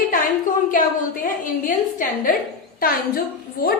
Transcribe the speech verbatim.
time को हम क्या बोलते हैं, इंडियन स्टैंडर्ड टाइम, जो वो